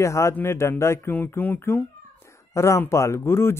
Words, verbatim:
के हाथ में डंडा क्यों क्यों क्यों? रामपाल, गुरुजी